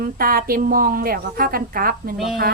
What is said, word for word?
ตาเต็มมองแล้วก็พากันกลับแม่นบ่คะ